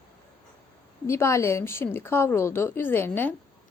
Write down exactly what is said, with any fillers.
Biberlerim şimdi kavruldu. Üzerine